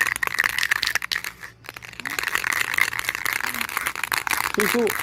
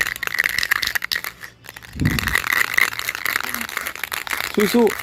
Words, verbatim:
สู้ๆ